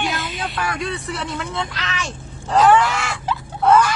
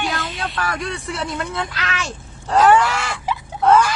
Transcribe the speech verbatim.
เดี๋ยวอย่าเฝ้ายืดเสือนี่มันเงินอายเออ